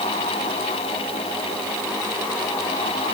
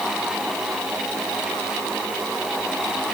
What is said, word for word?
(no speech)